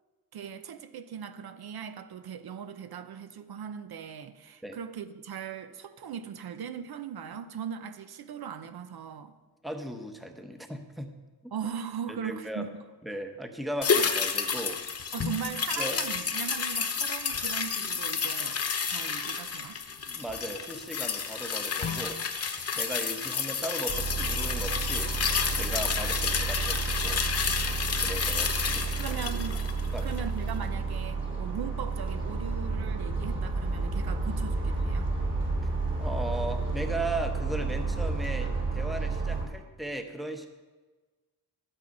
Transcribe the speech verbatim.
이렇게 챗지피티나 그런 에이아이가 또 대- 영어로 대답을 해주고 하는데 네. 그렇게 잘 소통이 좀 잘 되는 편인가요? 저는 아직 시도를 안 해봐서. 아주 잘 됩니다. 어, 잘 되고요. 그렇군요. 네. 아, 기가 막히게 잘 되고, 어, 정말 사람이랑 네, 얘기하는 것처럼 그런 식으로 이제 잘 얘기가 돼요? 맞아요. 실시간으로 바로바로 되고, 내가 얘기하면 따로 뭐 버튼 누르는 거 없이 내가 바로 대답해 주고, 그래서 그러면, 좋아요. 그러면 제가 만약에 뭐 문법적인 오류를 얘기했다 그러면 걔가 고쳐주기도 해요? 어, 내가 그거를 맨 처음에 대화를 시작할 때 그런 식